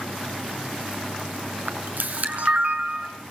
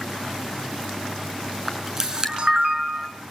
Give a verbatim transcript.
(no speech)